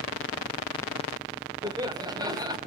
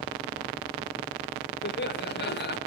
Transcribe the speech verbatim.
(no speech)